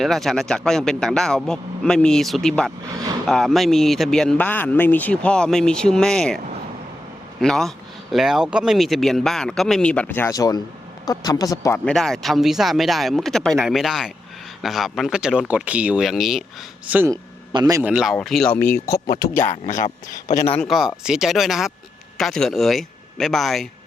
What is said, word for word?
ราชอาณาจักรก็ยังเป็นต่างด้าวเพราะไม่มีสุติบัตรไม่มีทะเบียนบ้านไม่มีชื่อพ่อไม่มีชื่อแม่เนาะแล้วก็ไม่มีทะเบียนบ้านก็ไม่มีบัตรประชาชนก็ทำพาสปอร์ตไม่ได้ทำวีซ่าไม่ได้มันก็จะไปไหนไม่ได้นะครับมันก็จะโดนกดขี่อยู่อย่างนี้ซึ่งมันไม่เหมือนเราที่เรามีครบหมดทุกอย่างนะครับเพราะฉะนั้นก็เสียใจด้วยนะครับกล้าเถื่อนเอ๋ยบ๊ายบาย